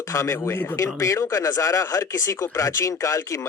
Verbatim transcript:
थामे हुए हैं। इन पेड़ों का नजारा हर किसी को प्राचीन काल की